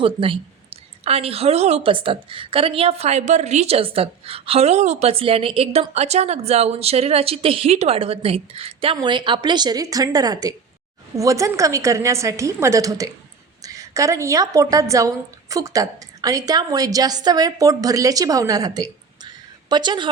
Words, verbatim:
होत नाही आणि हळूहळू पचतात, कारण या फायबर रिच असतात. हळूहळू पचल्याने एकदम अचानक जाऊन शरीराची ते हीट वाढवत नाहीत, त्यामुळे आपले शरीर थंड राहते. वजन कमी करण्यासाठी मदत होते, कारण या पोटात जाऊन फुगतात आणि त्यामुळे जास्त वेळ पोट भरल्याची भावना राहते. पचन